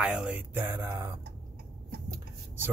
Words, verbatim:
violate that uh,